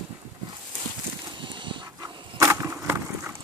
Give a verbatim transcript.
(no speech)